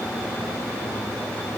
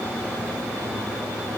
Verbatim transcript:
(no speech)